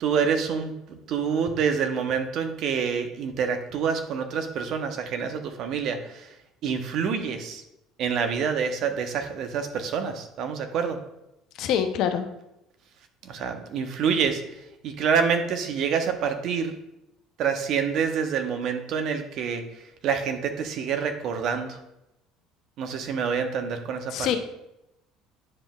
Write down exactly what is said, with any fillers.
tú eres un, tú desde el momento en que interactúas con otras personas ajenas a tu familia, influyes en la vida de, esa, de, esa, de esas personas, ¿estamos de acuerdo? Sí, claro. O sea, influyes y claramente si llegas a partir, trasciendes desde el momento en el que la gente te sigue recordando. No sé si me doy a entender con esa parte. Sí.